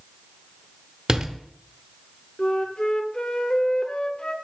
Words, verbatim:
(no speech)